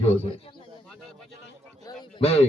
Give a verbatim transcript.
Baik.